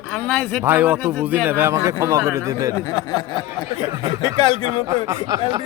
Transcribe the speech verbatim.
ভাই অত বুঝি না ভাই, আমাকে ক্ষমা করে দেবেন। কালকের মতো